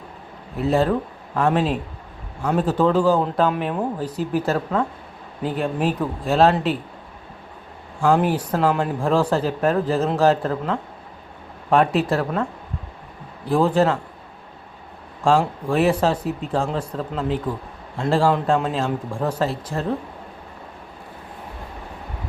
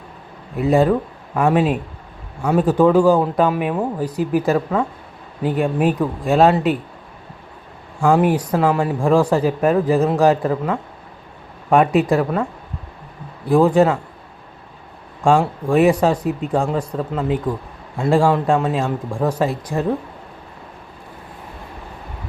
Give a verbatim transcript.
వెళ్ళారు. ఆమెని ఆమెకు తోడుగా ఉంటాం మేము వైసీపీ తరఫున, నీకు మీకు ఎలాంటి హామీ ఇస్తున్నామని భరోసా చెప్పారు జగన్ గారి తరఫున, పార్టీ తరఫున. యువజన కాంగ్ వైఎస్ఆర్సీపీ కాంగ్రెస్ తరఫున మీకు అండగా ఉంటామని ఆమెకు భరోసా ఇచ్చారు.